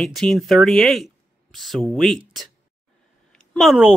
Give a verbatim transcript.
nineteen thirty-eight. Sweet. Monroe